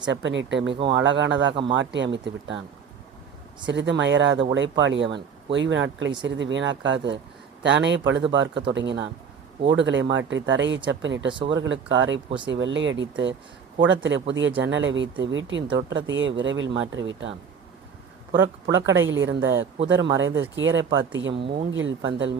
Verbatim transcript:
செப்பனிட்டு மிகவும் அழகானதாக மாற்றி அமைத்து விட்டான். சிறிதும் அயராத உழைப்பாளி அவன். ஓய்வு நாட்களை சிறிது வீணாக்காது தானே பழுது பார்க்க தொடங்கினான். ஓடுகளை மாற்றி தரையை செப்பனிட்டு சுவர்களுக்கு ஆரை பூசி வெள்ளை அடித்து கூடத்திலே புதிய ஜன்னலை வைத்து வீட்டின் தோற்றத்தையே விரைவில் மாற்றிவிட்டான். புற புலக்கடையில் இருந்த புதர் மறைந்து கீரை பாத்தியும் மூங்கில் பந்தல்